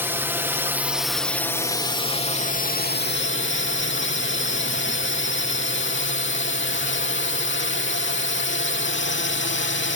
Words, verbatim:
(no speech)